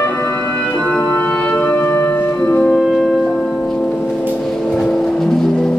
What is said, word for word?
(no speech)